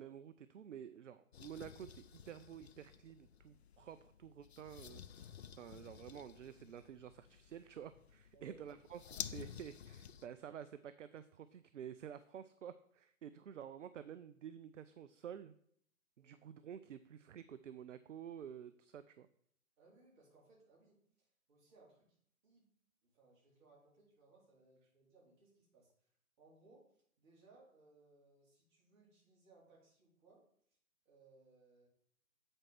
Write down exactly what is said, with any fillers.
même route et tout, mais genre Monaco c'est hyper beau, hyper clean, tout propre, tout repeint, euh, enfin genre vraiment on dirait c'est de l'intelligence artificielle, tu vois. Et dans la France c'est, bah, ça va, c'est pas catastrophique, mais c'est la France quoi. Et du coup genre vraiment t'as même une délimitation au sol du goudron qui est plus frais côté Monaco, euh, tout ça, tu vois. Ah oui, oui, parce qu'en fait, ah oui, aussi un truc, hy- enfin je vais te le raconter, tu vas voir, ça va- tu vas te dire, mais qu'est-ce qui se passe? En gros, déjà, euh, si tu veux utiliser un taxi ou quoi, euh,